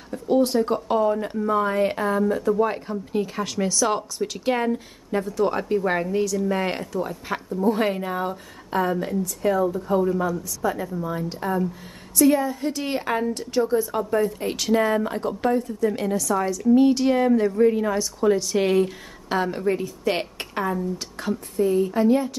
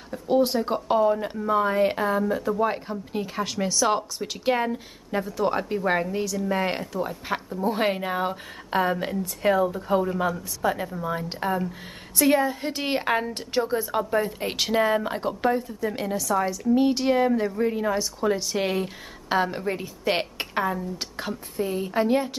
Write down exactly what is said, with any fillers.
I've also got on my um, the White Company cashmere socks, which again, never thought I'd be wearing these in May. I thought I'd pack them away now um, until the colder months, but never mind. Um, so yeah, hoodie and joggers are both H and M. I got both of them in a size medium. They're really nice quality, um, really thick and comfy, and yeah, just